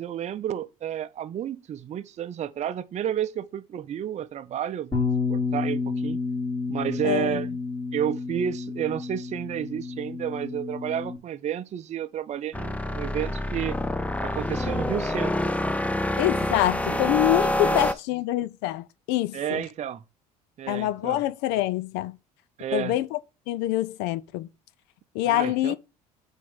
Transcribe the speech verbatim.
Eu lembro, é, há muitos, muitos anos atrás, a primeira vez que eu fui para o Rio a trabalho, eu vou cortar aí um pouquinho, mas é, eu fiz, eu não sei se ainda existe ainda, mas eu trabalhava com eventos e eu trabalhei num evento que aconteceu no Rio Centro. Exato, estou muito pertinho do Rio Centro. Isso. É, então. É, é uma então. boa referência. Estou é. bem pertinho do Rio Centro. E ah, ali... Então.